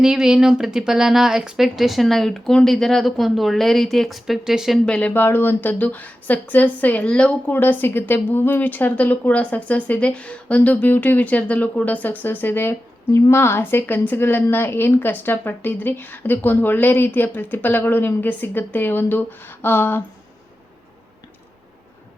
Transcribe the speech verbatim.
ನೀವೇನು ಪ್ರತಿಫಲನ ಎಕ್ಸ್ಪೆಕ್ಟೇಷನ್ನ ಇಟ್ಕೊಂಡಿದ್ದೀರ ಅದಕ್ಕೊಂದು ಒಳ್ಳೆ ರೀತಿ ಎಕ್ಸ್ಪೆಕ್ಟೇಷನ್, ಬೆಲೆ ಬಾಳುವಂಥದ್ದು, ಸಕ್ಸಸ್ ಎಲ್ಲವೂ ಕೂಡ ಸಿಗುತ್ತೆ. ಭೂಮಿ ವಿಚಾರದಲ್ಲೂ ಕೂಡ ಸಕ್ಸಸ್ ಇದೆ, ಒಂದು ಬ್ಯೂಟಿ ವಿಚಾರದಲ್ಲೂ ಕೂಡ ಸಕ್ಸಸ್ ಇದೆ. ನಿಮ್ಮ ಆಸೆ ಕನಸುಗಳನ್ನು ಏನು ಕಷ್ಟಪಟ್ಟಿದ್ರಿ ಅದಕ್ಕೊಂದು ಒಳ್ಳೆ ರೀತಿಯ ಪ್ರತಿಫಲಗಳು ನಿಮಗೆ ಸಿಗುತ್ತೆ. ಒಂದು